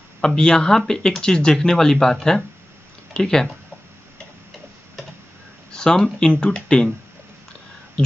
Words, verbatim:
अब यहाँ पे एक चीज देखने वाली बात है, ठीक है, सम इंटू टेन,